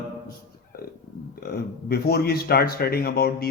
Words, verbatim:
before we start studying about these